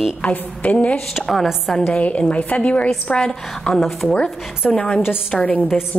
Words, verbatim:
I finished on a Sunday in my February spread on the fourth, so now I'm just starting this